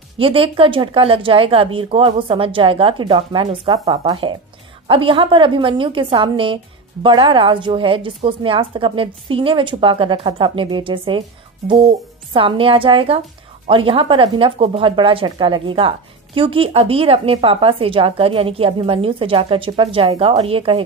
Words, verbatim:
ये देखकर झटका लग जाएगा अबीर को और वो समझ जाएगा कि डॉकमैन उसका पापा है। अब यहाँ पर अभिमन्यु के सामने बड़ा राज जो है, जिसको उसने आज तक अपने सीने में छुपा कर रखा था अपने बेटे से, वो सामने आ जाएगा। और यहाँ पर अभिनव को बहुत बड़ा झटका लगेगा, क्योंकि अबीर अपने पापा से जाकर यानी कि अभिमन्यु से जाकर चिपक जाएगा और ये कहेगा